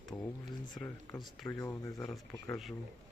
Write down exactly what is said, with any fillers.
Стол він конструйований, зараз покажу.